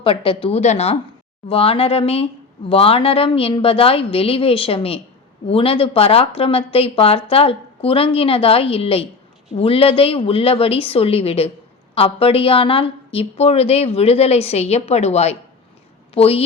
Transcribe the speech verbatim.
பட்ட தூதனா? வானரமே, வானரம் என்பதாய் வெளிவேஷமே, உனது பராக்கிரமத்தை பார்த்தால் குரங்கினதாய் இல்லை. உள்ளதை உள்ளபடி சொல்லிவிடு. அப்படியானால் இப்பொழுதே விடுதலை செய்யப்படுவாய். பொய்